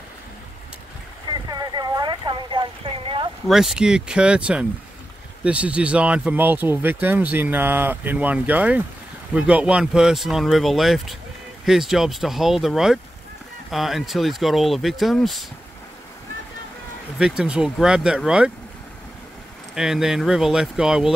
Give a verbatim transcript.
Rescue curtain. This is designed for multiple victims in uh, in one go. We've got one person on river left. His job's to hold the rope uh, until he's got all the victims. The victims will grab that rope, and then river left guy will